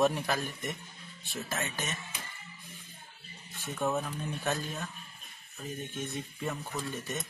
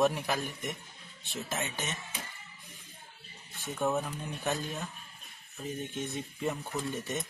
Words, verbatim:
Cover निकाल लेते, इसे टाइट है। इसे कवर हमने निकाल लिया और ये देखिए जिप भी हम खोल लेते।